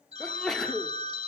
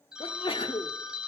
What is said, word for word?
(no speech)